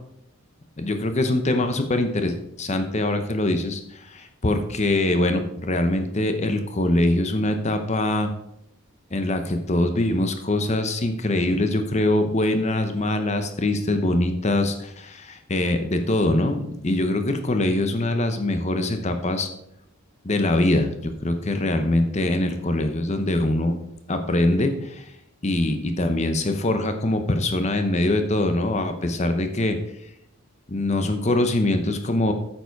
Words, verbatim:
Yo creo que es un tema súper interesante ahora que lo dices, porque, bueno, realmente el colegio es una etapa en la que todos vivimos cosas increíbles, yo creo, buenas, malas, tristes, bonitas, eh, de todo, ¿no? Y yo creo que el colegio es una de las mejores etapas de la vida. Yo creo que realmente en el colegio es donde uno aprende y, y también se forja como persona en medio de todo, ¿no? A pesar de que no son conocimientos como